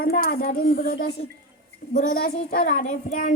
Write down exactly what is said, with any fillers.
Ada Adadin brother, brother sister, are friends.